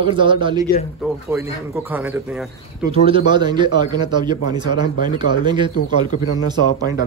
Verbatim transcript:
अगर ज़्यादा डाली गया तो कोई नहीं, उनको खाने देते हैं। तो थोड़ी देर बाद आएंगे, आके ना तब ये पानी सारा हम बाहर निकाल देंगे। तो कल को फिर हमने साफ़ पानी डाल